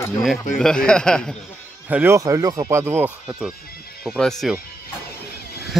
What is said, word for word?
Нет, да. Леха, Леха подвох этот попросил.